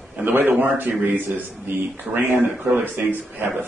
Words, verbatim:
And the way the warranty reads is the Korean acrylic sinks have a